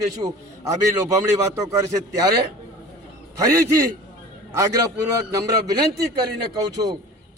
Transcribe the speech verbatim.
આ બી લોભામણી વાતો કરશે ત્યારે ફરીથી આગ્રહપૂર્વક નમ્ર વિનંતી કરીને કહું છું